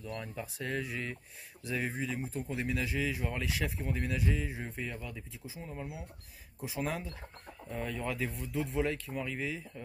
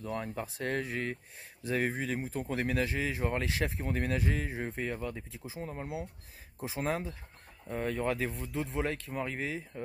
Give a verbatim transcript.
Il y aura une parcelle, vous avez vu les moutons qui ont déménagé, je vais avoir les chefs qui vont déménager, je vais avoir des petits cochons normalement, cochons d'Inde, euh, il y aura d'autres volailles qui vont arriver.